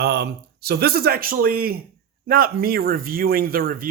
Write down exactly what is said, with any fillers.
Um, so this is actually not me reviewing the review.